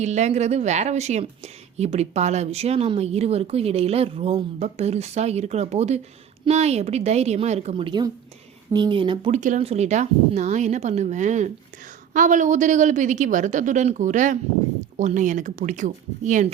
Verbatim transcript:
இல்லைங்கிறது வேற விஷயம். இப்படி பல விஷயம் நம்ம இருவருக்கும் இடையில் ரொம்ப பெருசாக இருக்கிற போது நான் எப்படி தைரியமாக இருக்க முடியும்? நீங்கள் என்ன பிடிக்கலன்னு சொல்லிட்டா நான் என்ன பண்ணுவேன்? அவள் உதடுகள் பிதுக்கி வருத்தத்துடன் கூற, உன்னை எனக்கு பிடிக்கும் என்று